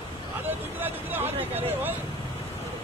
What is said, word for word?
अरे दिख रहा दिख रहा हाथ दिख रहा है भाई।